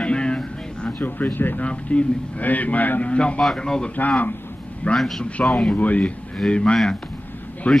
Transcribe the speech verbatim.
Man, I sure appreciate the opportunity. Amen. You come back another time, bring some songs with you. Amen. Appreciate